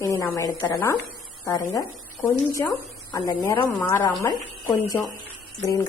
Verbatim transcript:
இனி நாம் எடுத்துடலாம். பாருங்கள், கொஞ்சம் அந்த நிறம் மாறாமல் கொஞ்சம் கிரீன்